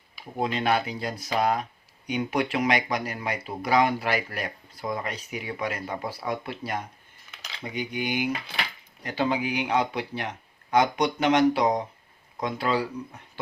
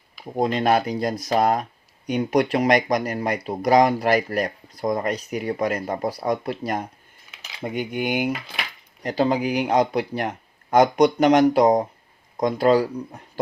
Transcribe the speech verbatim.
kukunin natin dyan sa input yung mic one and mic two. Ground, right, left. So, naka-stereo pa rin. Tapos, output niya, magiging, ito magiging output niya. Output naman to, control,